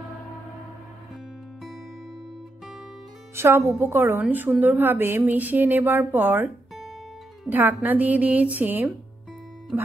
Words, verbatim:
सब उपकरण सुंदरभावे मिशिए नेবার পর ঢাকনা দিয়ে দিয়েছি।